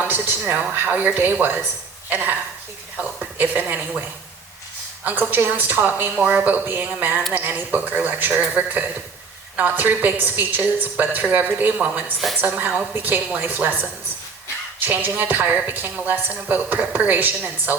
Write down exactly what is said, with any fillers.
wanted to know how your day was and how he could help, if in any way. Uncle James taught me more about being a man than any book or lecture ever could. Not through big speeches, but through everyday moments that somehow became life lessons. Changing a tire became a lesson about preparation and self